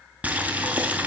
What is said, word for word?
(no speech)